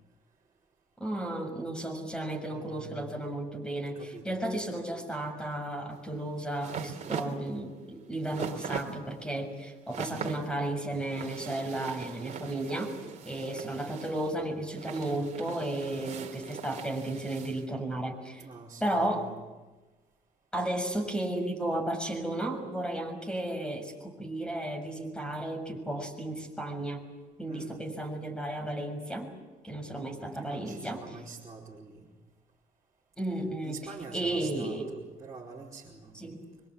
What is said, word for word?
Ah, non so, sinceramente non conosco la zona molto bene. In realtà ci sono già stata a Tolosa questo, mm, l'inverno passato perché ho passato il Natale insieme a mia sorella e alla mia famiglia e sono andata a Tolosa, mi è piaciuta molto e quest'estate ho intenzione di ritornare. Ah, sì. Però adesso che vivo a Barcellona vorrei anche scoprire e visitare più posti in Spagna. Quindi sto Mm. pensando di andare a Valencia, che non sono mai stata a Non ci Valencia. sono mai stato lì. Mm, In mm. Spagna sono stato, E però a Valencia no. sì.